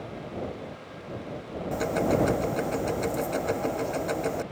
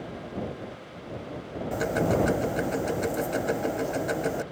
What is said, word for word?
(no speech)